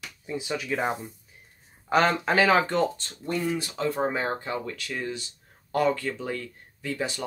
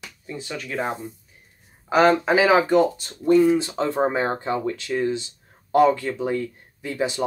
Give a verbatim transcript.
I think it's such a good album. Um, and then I've got Wings Over America, which is arguably the best live